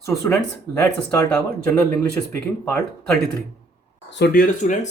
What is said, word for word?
So students, let's start our general English speaking part thirty-three. So dear students,